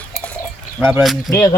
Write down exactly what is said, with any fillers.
આપણે